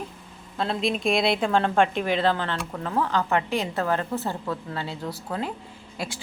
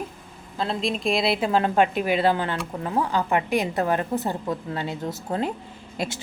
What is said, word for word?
మనం దీనికి ఏదైతే మనం పట్టి పెడదామని అనుకున్నామో ఆ పట్టి ఎంతవరకు సరిపోతుందని చూసుకొని ఎక్స్ట్రా